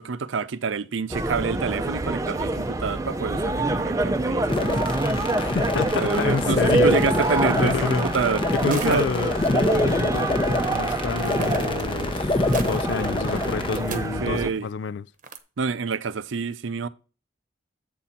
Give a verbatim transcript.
que me tocaba quitar el pinche cable del teléfono y conectarlo al computador para poder usar. Entonces yo llegué hasta tener ese computador. ¿Qué computador? doce años, eso fue dos mil doce, sí. Más o menos. No, en la casa sí, sí mío.